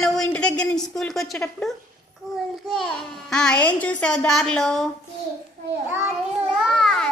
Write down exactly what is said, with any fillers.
నువ్వు ఇంటి దగ్గర నుంచి స్కూల్కి వచ్చేటప్పుడు ఏం చూసావు దారిలో?